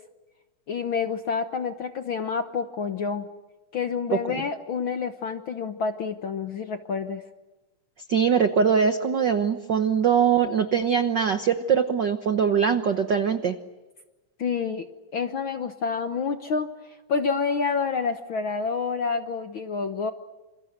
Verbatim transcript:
Y me gustaba también otra que se llama Pocoyo, que es un Poco. bebé, un elefante y un patito, no sé si recuerdes. Sí, me recuerdo, es como de un fondo, no tenían nada, ¿cierto? Era como de un fondo blanco totalmente. Sí, esa me gustaba mucho. Pues yo veía Dora la Exploradora, Go Digo Go.